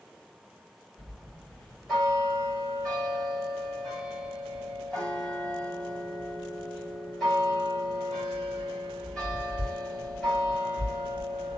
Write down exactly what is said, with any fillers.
(no speech)